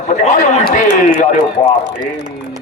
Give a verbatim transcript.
अरे उलटी, अरे बाप रे.